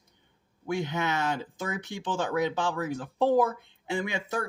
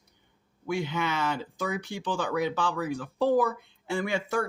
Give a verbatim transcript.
We had three people that rated Bible readings a four, and then we had thirteen